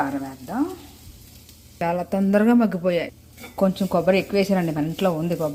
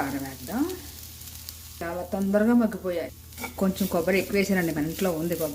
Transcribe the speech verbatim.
కారం వేద్దాం. చాలా తొందరగా మగ్గిపోయాయి. కొంచెం కొబ్బరి ఎక్కువ వేసానండి, మన ఇంట్లో ఉంది కొబ్బరి.